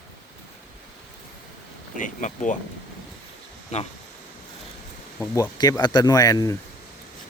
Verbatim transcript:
นี่หมักบวบเนาะหมักบวบเก็บอัตโนมัติ